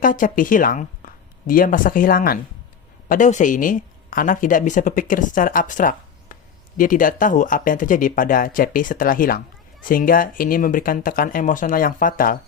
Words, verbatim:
Cappy hilang, dia merasa kehilangan. Pada usia ini, anak tidak bisa berpikir secara abstrak. Dia tidak tahu apa yang terjadi pada Cappy setelah hilang, sehingga ini memberikan tekanan emosional yang fatal